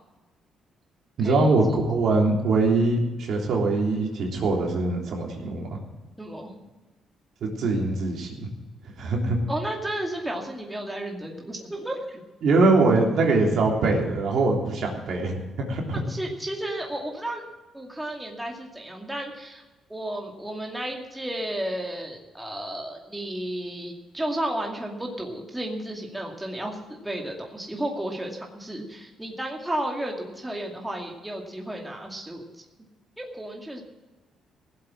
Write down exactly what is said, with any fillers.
你知道可以我国文唯一学测唯一一题错的是什么题目吗？什么？是字音字形。哦，那真的是表示你没有在认真读书。因为我那个也是要背的，然后我不想背。啊，其其实我我不知道五科年代是怎样，但我我们那一届，呃，你就算完全不读字音字形那种真的要死背的东西，或国学常识，你单靠阅读测验的话也，也有机会拿十五级。因为国文确实